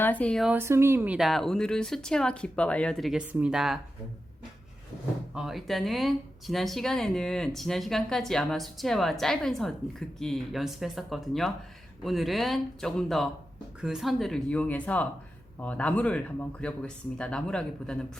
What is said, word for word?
안녕하세요, 수미입니다. 오늘은 수채화 기법 알려드리겠습니다. 어, 일단은 지난 시간에는 지난 시간까지 아마 수채화 짧은 선 긋기 연습했었거든요. 오늘은 조금 더 그 선들을 이용해서 어, 나무를 한번 그려보겠습니다. 나무라기보다는